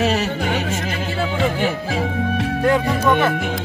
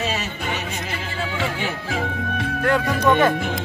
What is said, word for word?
Terus